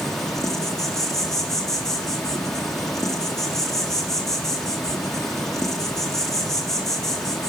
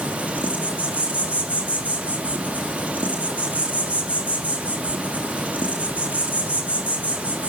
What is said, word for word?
(no speech)